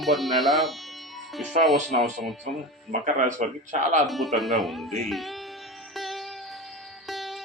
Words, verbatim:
November నెల విశ్వావసునామ సంవత్సరం మకర రాశి వారికి చాలా అద్భుతంగా ఉంది.